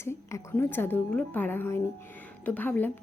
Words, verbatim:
এখনও চাদরগুলো পাড়া হয়নি, তো ভাবলাম